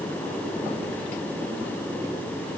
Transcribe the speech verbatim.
(no speech)